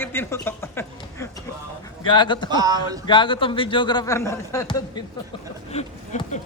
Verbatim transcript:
Tinutok. Gago to. Gago tong videographer natin dito.